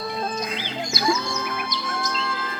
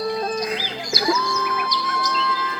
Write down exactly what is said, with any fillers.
(no speech)